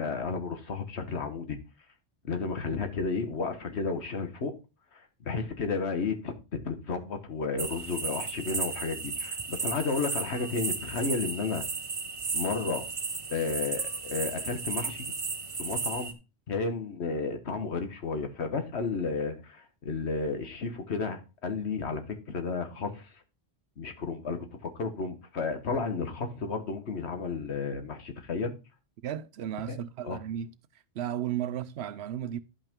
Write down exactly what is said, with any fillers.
انا برصها بشكل عمودي، لازم اخليها كده ايه واقفه كده وشها لفوق، بحيث كده بقى ايه تت- تتظبط والرز ما يقعش بينها والحاجات دي. بس انا عايز اقول لك على حاجه تاني، تخيل ان انا مره آه، آه، اكلت محشي في مطعم كان آه، طعمه غريب شويه، فبسال آه، ال- الشيف وكده، قال لي على فكره ده خس مش كرنب. انا كنت مفكره كرنب، فطلع ان الخس برضه ممكن يتعمل آه، محشي، تخيل. بجد انا صراحه لا اه. يعني، لا اول مره اسمع المعلومه دي.